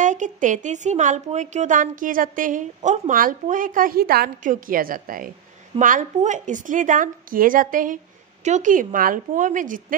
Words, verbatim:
है कि तैंतीस ही मालपुए क्यों दान किए जाते हैं और मालपुए का ही दान क्यों किया जाता है। मालपुए इसलिए दान किए जाते हैं क्योंकि मालपुए में जितने